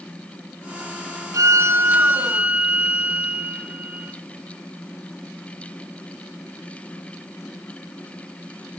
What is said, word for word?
(no speech)